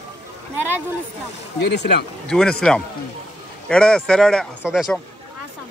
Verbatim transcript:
ജൂൻ ഇസ്ലാം. ജൂൻ ഇസ്ലാം. എവിടെ സ്ഥലം? എവിടെ സ്വദേശം?